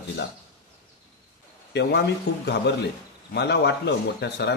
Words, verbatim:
दिला. तेव्हा मी खूप घाबरले. मला वाटलं मोठ्या सरांना